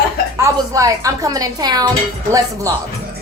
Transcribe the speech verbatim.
I was like, I'm coming in town, let's vlog.